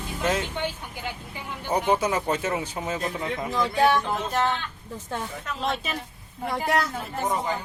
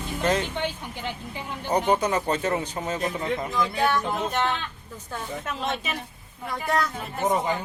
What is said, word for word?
ও কত না কয়টা রং সময় কত না